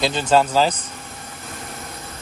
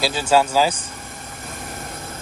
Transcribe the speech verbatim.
Engine sounds nice.